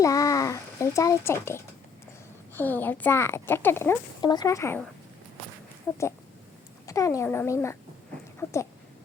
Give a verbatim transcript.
làယောက်ျားလေးကြိုက်တယ်ဟင်းယောက်ျားတက်တက်တယ်နော်ဒီမှာခဏထိုင်အောင်ဟုတ်ကဲ့ခဏနေအောင်နော်မိမဟုတ်ကဲ့